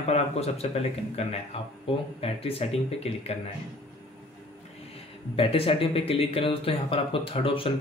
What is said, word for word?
पर आपको सबसे पहले करना है, आपको बैटरी सेटिंग पे क्लिक करना है। बैटरी सेटिंग पे क्लिक करें दोस्तों, यहाँ पर आपको थर्ड ऑप्शन